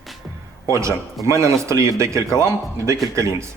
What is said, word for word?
Отже, в мене на столі декілька ламп і декілька лінз.